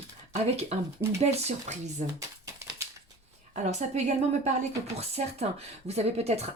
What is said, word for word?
avec un, une belle surprise. Alors, ça peut également me parler que pour certains, vous avez peut-être